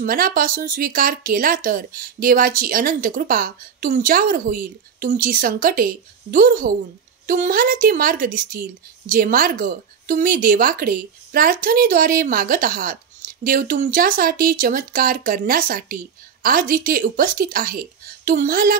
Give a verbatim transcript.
मनापासून स्वीकार केला तर देवाची अनंत कृपा तुमच्यावर होईल. तुमची संकटे दूर होऊन तुम्हाला ते मार्ग दिसतील जे मार्ग तुम्ही देवाकडे प्रार्थनेद्वारे मागत आहात. देव तुमच्यासाठी चमत्कार करण्यासाठी आज इथे उपस्थित आहे. तुम्हाला